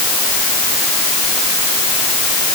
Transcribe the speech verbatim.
(no speech)